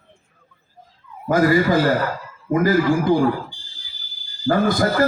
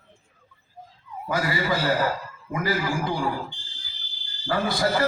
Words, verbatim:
మాది రేపల్లె, ఉండేది గుంటూరు. నన్ను సత్య